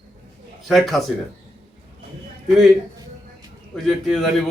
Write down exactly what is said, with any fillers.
শেখ হাসিনা, তিনি ওই যে কে জানি